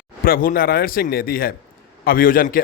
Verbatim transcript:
प्रभु नारायण सिंह ने दी है। अभियोजन के